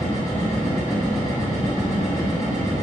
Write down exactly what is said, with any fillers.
(no speech)